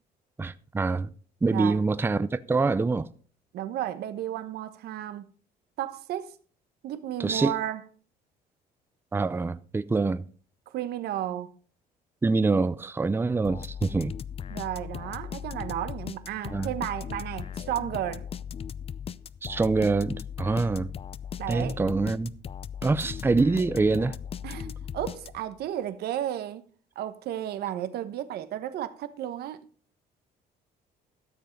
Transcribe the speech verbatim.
À, Baby Rồi, One More Time chắc có rồi đúng không? đúng rồi, Baby One More Time, Toxic, Give Me Toxic. More, Ờ, ờ, biết luôn. Criminal. Criminal khỏi nói luôn. Rồi đó, nói chung là đó là những à, À, thêm bài bài này Stronger. Stronger. À, Bài em đấy. còn um, Oops, I did it again á. Oops, I did it again. Ok, bài đấy tôi biết, bài đấy tôi rất là thích luôn á.